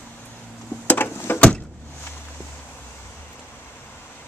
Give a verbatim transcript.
(no speech)